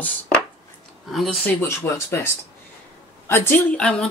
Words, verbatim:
I'm going to see which works best. Ideally, I want